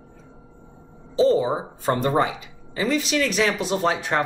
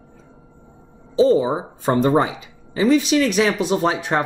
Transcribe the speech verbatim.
or from the right. And we've seen examples of light travel